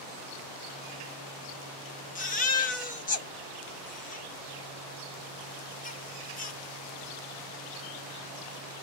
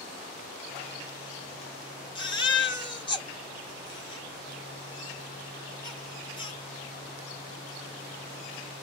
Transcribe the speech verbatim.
(no speech)